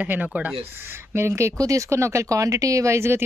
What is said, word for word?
అయినా కూడా మీరు ఇంకా ఎక్కువ తీసుకున్న ఒకవేళ క్వాంటిటీ వైజ్గా